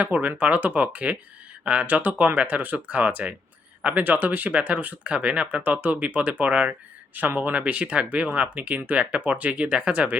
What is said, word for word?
করবেন পারতপক্ষে যত কম ব্যথার ওষুধ খাওয়া যায়। আপনি যত বেশি ব্যথার ওষুধ খাবেন আপনার তত বিপদে পড়ার সম্ভাবনা বেশি থাকবে এবং আপনি কিন্তু একটা পর্যায়ে গিয়ে দেখা যাবে